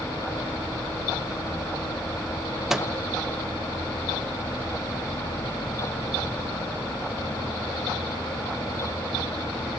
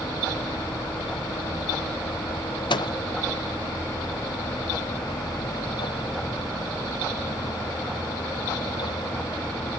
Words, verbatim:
(no speech)